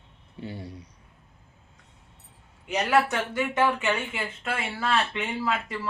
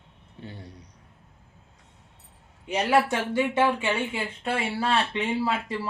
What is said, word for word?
ಎಲ್ಲ ತೆಗ್ದಿಟ್ಟು ಅವ್ರ ಕೆಳಗೆ ಎಷ್ಟೋ ಇನ್ನೂ ಕ್ಲೀನ್ ಮಾಡ್ತೀವಿ